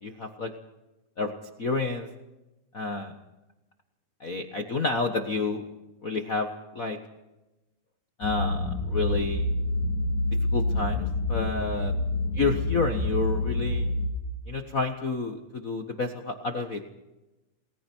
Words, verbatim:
you have like a lot of experience. Uh, I I do know that you really have like uh really difficult times, but you're here and you're really, you know, trying to to do the best of out of it.